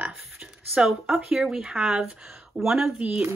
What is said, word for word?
left. So up here we have one of the